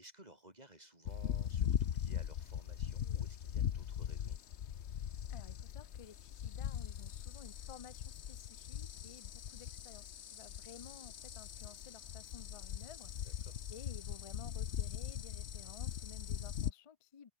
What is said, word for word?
Est-ce que leur regard est souvent surtout lié à leur formation ou est-ce qu'il y a d'autres raisons? Alors, il faut savoir que les critiques d'art, ils ont souvent une formation spécifique et beaucoup d'expérience qui va vraiment en fait influencer leur façon de voir une œuvre D'accord. et ils vont vraiment repérer des références ou même des intentions qui